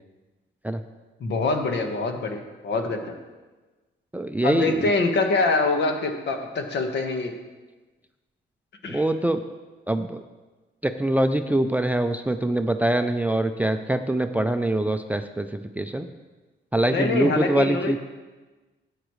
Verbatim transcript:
है ना। बहुत बढ़िया, बहुत बढ़िया, बहुत गजब। तो अब देखते यही। हैं इनका क्या होगा कि कब तक चलते हैं ये। वो तो अब टेक्नोलॉजी के ऊपर है, उसमें तुमने बताया नहीं और क्या, खैर तुमने पढ़ा नहीं होगा उसका स्पेसिफिकेशन। हालांकि नहीं नहीं, ब्लूटूथ हालांकि वाली इन्होंने, चीज